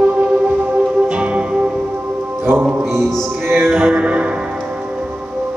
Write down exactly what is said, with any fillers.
Don't be scared.